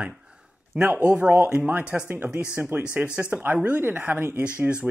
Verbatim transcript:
Now, overall, in my testing of the SimpliSafe system, I really didn't have any issues with